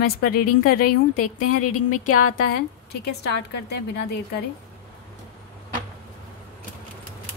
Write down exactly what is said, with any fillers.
मैं इस पर रीडिंग कर रही हूँ, देखते हैं रीडिंग में क्या आता है। ठीक है, स्टार्ट करते हैं बिना देर करे।